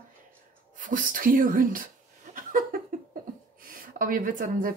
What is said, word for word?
frustrierend. Aber ihr wird es dann selbst